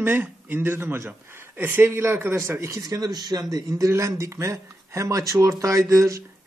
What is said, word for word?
mi? İndirdim hocam. E sevgili arkadaşlar, ikizkenar üçgende indirilen dikme hem açıortaydır